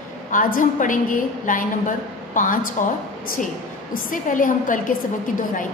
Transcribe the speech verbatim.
आज हम पढ़ेंगे लाइन नंबर पाँच और छः। उससे पहले हम कल के सबक की दोहराई